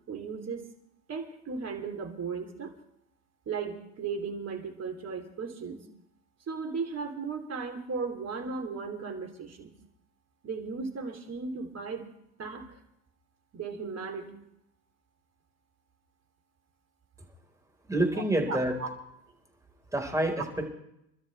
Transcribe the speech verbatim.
who uses tech to handle the boring stuff, like grading multiple choice questions, so they have more time for one on one conversations. They use the machine to buy back their humanity. Looking at that, the high expectations